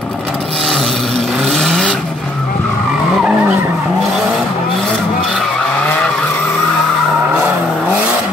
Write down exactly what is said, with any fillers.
(no speech)